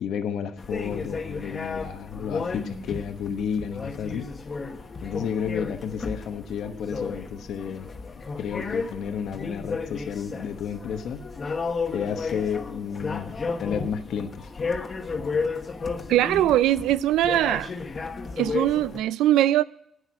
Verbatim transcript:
y ve como las fotos, los afiches que publican y cosas así. Entonces yo creo que la gente se deja mucho llevar por eso. Entonces creo que tener una buena red social de tu empresa te hace um, tener más clientes. Claro, es, es una es un, es un medio